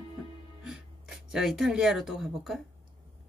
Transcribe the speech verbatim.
자, 이탈리아로 또 가볼까?